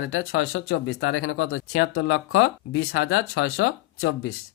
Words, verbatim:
এটা ছয়শো চব্বিশ, তার এখানে কত ছিয়াত্তর লক্ষ বিশ হাজার ছয়শো চব্বিশ।